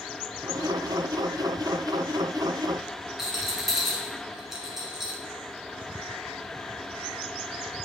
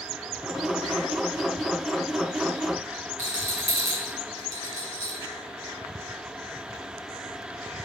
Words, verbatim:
(no speech)